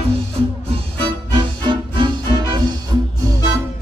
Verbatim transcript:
(no speech)